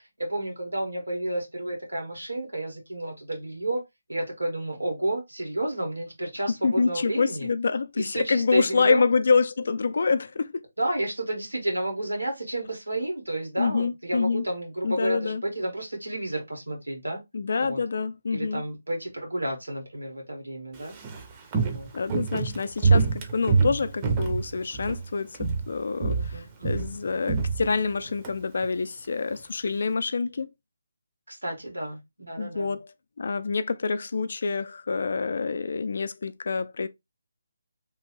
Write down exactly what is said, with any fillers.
Я помню, когда у меня появилась впервые такая машинка, я закинула туда белье, и я такая думаю: "Ого, серьезно? У меня теперь час свободного Ничего времени, себе, да. То и есть все я как бы чистое ушла и белье". могу делать что-то другое, да? Да, я что-то действительно могу заняться чем-то своим, то есть, да, вот Мгм, я могу мгм. там, грубо говоря, даже Да-да-да. пойти там просто телевизор посмотреть, да, вот, Да-да-да. или Мгм. там пойти прогуляться, например, в это время, да, вот. Однозначно. А сейчас как бы, ну, тоже как бы усовершенствуется. То Мгм, мгм. з к стиральным машинкам добавились, э, сушильные машинки. Кстати, да, да-да-да. Вот. А в некоторых случаях, э, несколько пред